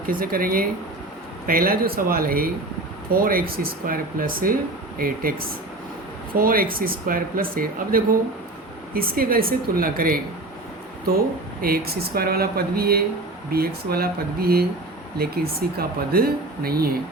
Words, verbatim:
कैसे करेंगे? पहला जो सवाल है four x square plus eight x, four x square plus eight. अब देखो इसके कैसे तुलना करें तो एक्स स्क्वायर वाला पद भी है, बी एक्स वाला पद भी है, लेकिन सी का पद नहीं है।